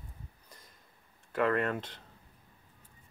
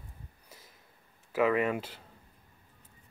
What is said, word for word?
go around